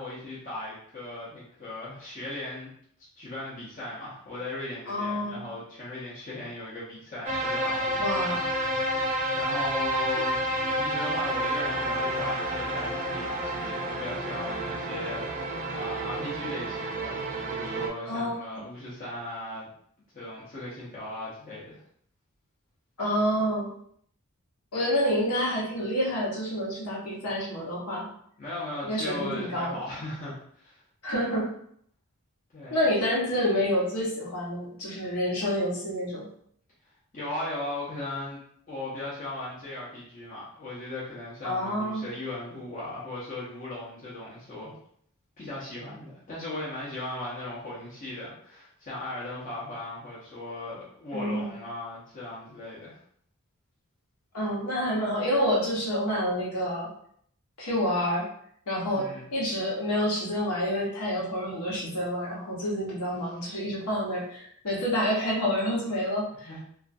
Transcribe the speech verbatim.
我一起打一个那个学联举办的比赛嘛，我在瑞典这边，哦、然后全瑞典学联有一个比赛，然后平时的话，我一个人可能会打一些像是我比较喜欢的一些啊 R P G 类型的，比如说像什么巫师三啊这种刺客信条啊之类的。哦，我觉得那你应该还挺厉害的，就是能去打比赛什么的话，没有没有，应该水平就还好。挺高的。对。那你单机里面有最喜欢的，就是人生游戏那种？有啊有啊，我可能我比较喜欢玩 J R P G 嘛，我觉得可能像什么女哦，神异闻录啊，或者说如龙这种是我比较喜欢的。但是我也蛮喜欢玩那种魂系的，像艾尔登法环或者说卧龙嗯。啊这样之类的。嗯，那还蛮好，因为我就是我买了那个 P 五 R，然后嗯，一直没有时间玩，因为它也要投入很多时间嘛。然后最近比较忙，就是一直放在那儿，每次打个开头，然后就没了。